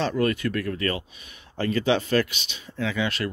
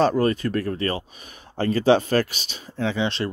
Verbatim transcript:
Not really too big of a deal. I can get that fixed, and I can actually